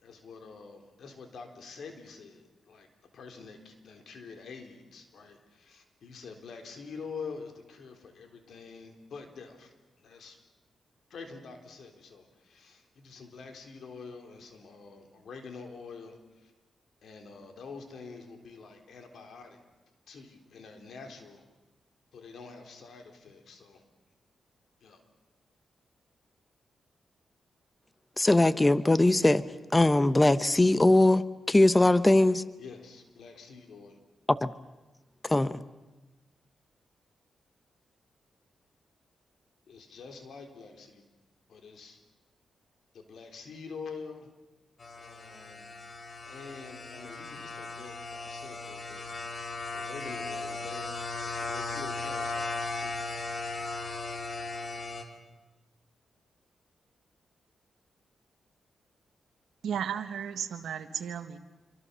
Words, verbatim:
That's what uh, that's what Doctor Sebi said. Like the person that cu- done cured AIDS, right? He said black seed oil is the cure for everything but death. That's straight from Doctor Sebi. So you do some black seed oil and some uh, oregano oil, and uh, those things will be like antibiotic to you, and they're natural, so they don't have side effects. So yeah. So like your brother, you said um black seed oil cures a lot of things. Yes, black seed oil. Okay. Come. It's just like black seed, but it's the black seed oil. Um, and I mean, you can just take that by itself, but the oregano oil, they, they cure parasites too. Yeah, I heard somebody tell me